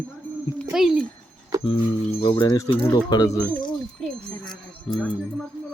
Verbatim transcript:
पहिली. हम्म बाबड्यानेच तो मुडो फाडायचं. हम्म